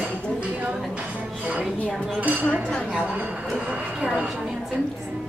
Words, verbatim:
Raise your hand, ladies. Carol Johansson.